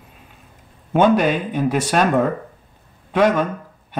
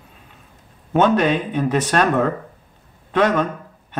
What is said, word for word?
One day in December, Dragon